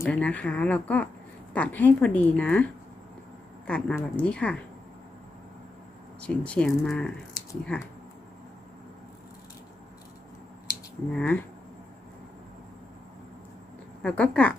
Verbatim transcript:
แล้วนะคะเราก็ตัดให้พอดีนะตัดมาแบบนี้ค่ะเฉียงเฉียงมานี่ค่ะนะแล้วก็กะ